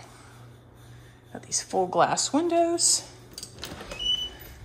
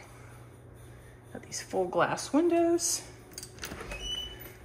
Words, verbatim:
Got these full glass windows.